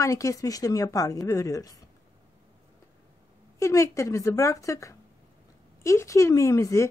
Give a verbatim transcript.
Aynı kesme işlemi yapar gibi örüyoruz. İlmeklerimizi bıraktık. İlk ilmeğimizi